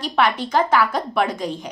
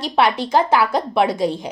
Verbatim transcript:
की पार्टी का ताकत बढ़ गई है।